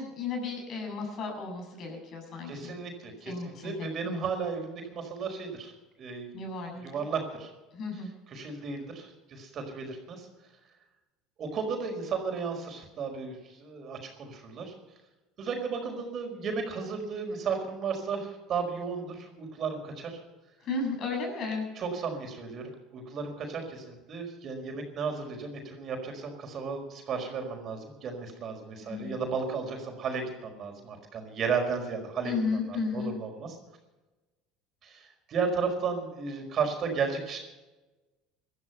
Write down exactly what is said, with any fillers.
yine bir, eee, masa olması gerekiyor sanki Kesinlikle, senin için kesinlikle de. ve benim hâlâ evimdeki masalar şeydir, eee, Yuvarlak. yuvarlaktır. Hı hı. Köşeli değildir, bir statü belirtmez. O konuda da insanlara yansır. Daha bir ııı, açık konuşurlar. Özellikle bakıldığında yemek hazırlığı, misafirim varsa daha bir yoğundur, uykularım kaçar. Hı hı. Öyle mi? Çok samimi söylüyorum. Uykularım kaçar kesinlikle. Yani yemek ne hazırlayacağım? Et ürünü yapacaksam kasaba siparişi vermem lazım, gelmesi lazım Hı vs. hı. ya da balık alacaksam hale gitmem lazım artık, hani, yerelden ziyade Hı hale hı. gitmem Hı lazım. Ne hı. olur ne olmaz. Diğer taraftan, eee, karşıda gelecek kiş